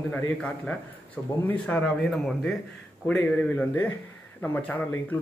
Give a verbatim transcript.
வந்து நிறைய காட்டல. ஸோ பொம்மி சாராவையும் நம்ம வந்து கூடிய விரைவில் வந்து நம்ம சேனலில் இன்க்ளூட்